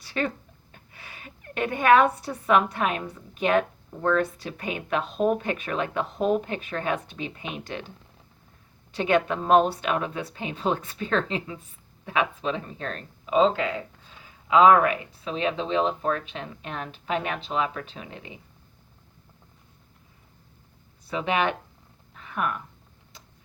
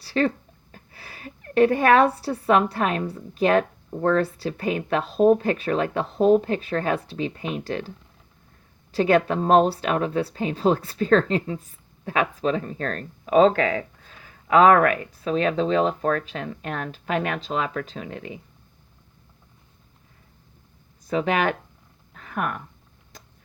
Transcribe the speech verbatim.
to, it has to sometimes get worse to paint the whole picture, like the whole picture has to be painted to get the most out of this painful experience. That's what I'm hearing. Okay. All right. So we have the Wheel of Fortune and financial opportunity. So that, huh.